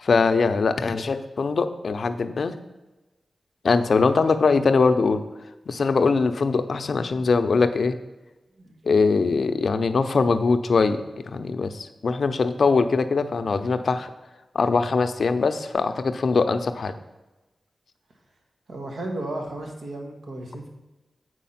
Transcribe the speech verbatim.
فيا لا انا شايف الفندق الى حد ما انسب. لو انت عندك رأي تاني برضو قول، بس انا بقول ان الفندق احسن عشان زي ما بقول لك ايه, إيه يعني نوفر مجهود شوية يعني، بس واحنا مش هنطول كده كده فهنقعد لنا بتاع اربع خمس ايام بس، فاعتقد فندق انسب حاجة. هو حلو، اه خمس ايام كويسين.